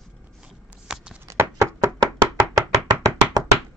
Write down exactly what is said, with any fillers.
(no speech)